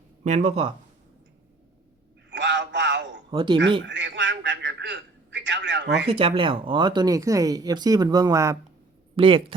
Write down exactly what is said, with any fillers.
แม่นบ่พ่อว้าวว้าวโอ้ติมีเรียกมากันก็คือคือจับแล้วอ๋อคือจับแล้วอ๋อตัวนี้คือให้ เอฟ ซี เพิ่นเบิ่งว่าเลข